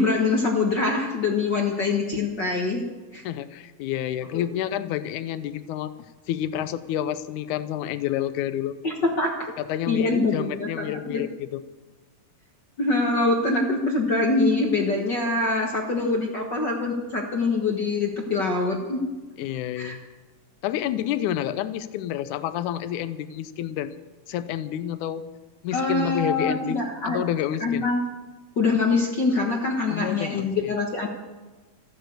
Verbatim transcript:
Berenang samudra demi wanita yang dicintai. Iya, iya. Klipnya kan banyak yang nyandingin sama Vicky Prasetyo pas nikahan sama Angel Elga dulu. Katanya mirip, jametnya mirip-mirip gitu. Lautan aku berseberangi, bedanya satu nunggu di kapal, satu, satu nunggu di tepi laut. Iya, iya. Tapi endingnya gimana kak? Kan miskin terus. Apakah sama si ending miskin dan sad ending atau miskin uh, tapi happy ending? Atau udah gak miskin? Udah gak miskin karena kan anaknya ini generasi anak